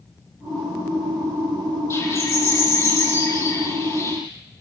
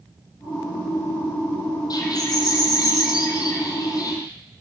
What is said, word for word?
(no speech)